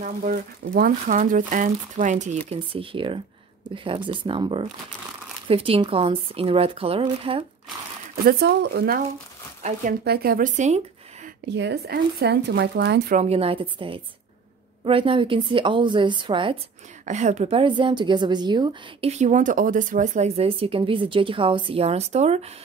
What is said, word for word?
Number one hundred twenty, you can see here. We have this number. fifteen cones in red color we have. That's all. Now I can pack everything. Yes, and send to my client from United States. Right now you can see all these threads. I have prepared them together with you. If you want to order threads like this, you can visit Jetty House Yarn Store.